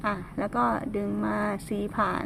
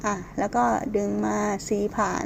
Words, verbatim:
อ่ะแล้วก็ดึงมา C ผ่าน